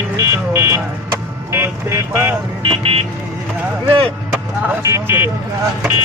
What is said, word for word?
তোমার মধ্যে পাবে